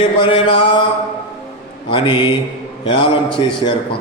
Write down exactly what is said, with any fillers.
పరేనా అని హేళన చేశారు.